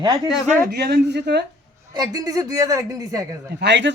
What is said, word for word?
হ্যাঁ দিয়ে দেন দিছে তো একদিন দিছে দুই হাজার একদিন দিছে এক হাজার ভাই